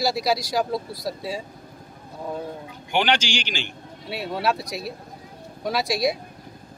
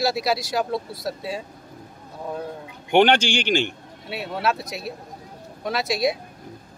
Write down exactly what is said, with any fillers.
अधिकारी से आप लोग पूछ सकते हैं। और होना चाहिए कि नहीं? नहीं, होना तो चाहिए, होना चाहिए।